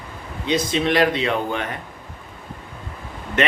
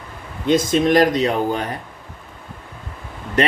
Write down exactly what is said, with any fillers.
ये सिमिलर दिया हुआ है।